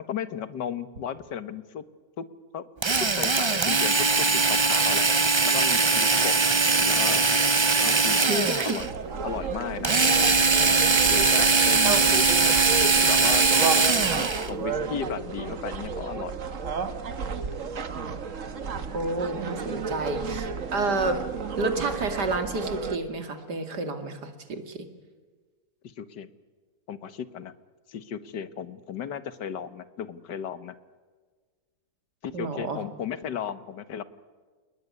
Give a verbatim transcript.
ก็ไม่ถึงกับนม ร้อยเปอร์เซ็นต์ อะ เป็นซุป ซุป ก็ซุปใส ๆ เป็น ๆ ซุป ๆ สีขาว ๆ อะ แล้วก็มีชีสโปะ แล้วก็ ก็กินคู่กับ อร่อย อร่อยมากนะ หรือแบบเป็นซุปที่แบบว่า ผสมวิสกีบรันดีเข้าไปนี่ก็อร่อย โอ้ น่าสนใจ เอ่อ รสชาติคล้าย ๆ ร้าน ซี เค เค ไหมคะ? ได้เคยลองไหมคะ? ซี เค เค ซี คิว เค ผมขอคิดก่อนนะ ซี คิว เค ผม ผมไม่น่าจะเคยลองนะ หรือผมเคยลองนะ ซี คิว เหรเค อ? ผม ผมไม่เคยลอง ผมไม่เคยลอง